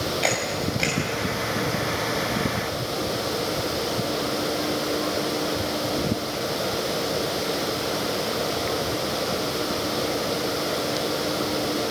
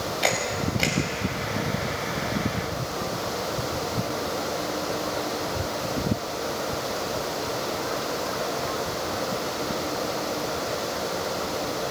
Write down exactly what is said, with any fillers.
(no speech)